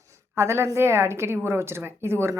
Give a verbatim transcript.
அதிலேருந்தே அடிக்கடி ஊற வச்சுருவேன். இது ஒரு